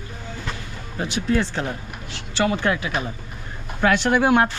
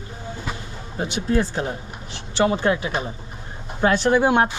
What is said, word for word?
হচ্ছে PS colour, চমৎকার একটা কালার। প্রাইসটা দেখবে মাত্র